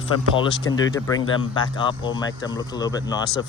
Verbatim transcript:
foam polish can do to bring them back up or make them look a little bit nicer